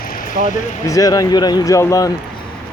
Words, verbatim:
Bize eren gören Yüce Allah'ın